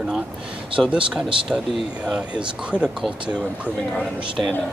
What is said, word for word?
or not. So this kind of study uh, is critical to improving our understanding.